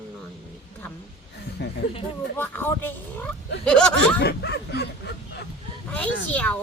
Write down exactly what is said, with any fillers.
นอนกำว่าเอาเด็กไอ้เสี่ยว